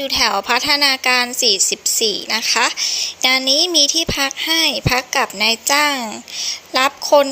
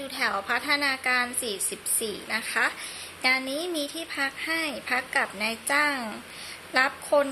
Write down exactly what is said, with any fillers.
อยู่แถวพัฒนาการสี่สิบสี่นะคะงานนี้มีที่พักให้พักกับนายจ้างรับคน